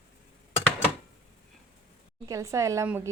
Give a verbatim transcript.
ಕೆಲಸ ಎಲ್ಲ ಮುಗಿ